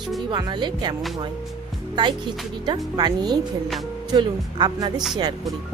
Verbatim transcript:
খিচুড়ি বানালে কেমন হয়, তাই খিচুড়িটা বানিয়েই ফেললাম। চলুন আপনাদের শেয়ার করি।